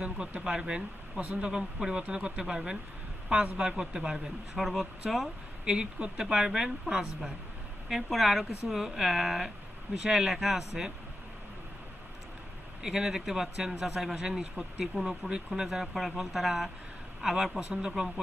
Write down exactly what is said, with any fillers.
করতে পারবেন, পছন্দ পরিবর্তন করতে পারবেন, পাঁচবার করতে পারবেন, সর্বোচ্চ এডিট করতে পারবেন পাঁচবার। এরপরে আরও কিছু বিষয়ে লেখা আছে, এখানে দেখতে পাচ্ছেন যাচাই ভাষায় নিষ্পত্তি, কোনো পরীক্ষণে যারা ফলাফল তারা আবার পছন্দক্রম